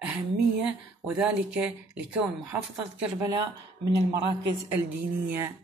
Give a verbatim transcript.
أهمية، وذلك لكون محافظة كربلاء من المراكز الدينية